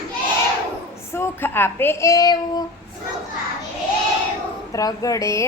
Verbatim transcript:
સુખ આપે એવું ત્રગડે